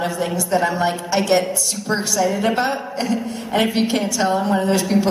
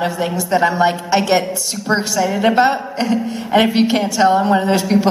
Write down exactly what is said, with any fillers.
of things that I'm like, I get super excited about. And if you can't tell, I'm one of those people